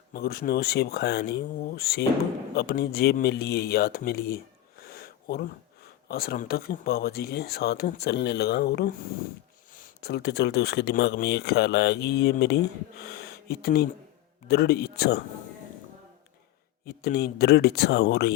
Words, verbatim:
मगर उसने वो सेब खाया नहीं। वो सेब अपनी जेब में लिए, हाथ में लिए, और आश्रम तक बाबा जी के साथ चलने लगा। और चलते चलते उसके दिमाग में एक ख्याल आया कि ये मेरी इतनी दृढ़ इच्छा इतनी दृढ़ इच्छा हो रही